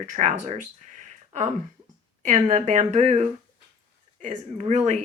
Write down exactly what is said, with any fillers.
trousers. Um, and the bamboo is really